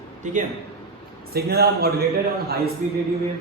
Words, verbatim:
ठीक है. Signal are modulated on high speed radio wave.